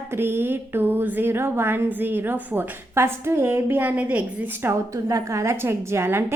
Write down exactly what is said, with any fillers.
Three two zero one zero four first AB అనేది exist అవుతుందా కాదా చెక్ చేయాలి. అంటే